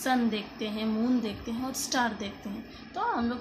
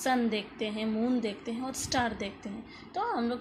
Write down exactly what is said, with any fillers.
सन देखते हैं, मून देखते हैं और स्टार देखते हैं। तो हम लोग